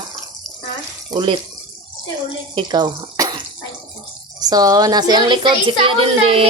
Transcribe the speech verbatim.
Ha? Ulit. Si ulit. Ikaw. So, nasa yung likod si Kuya Dinding.